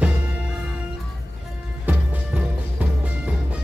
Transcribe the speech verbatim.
(no speech)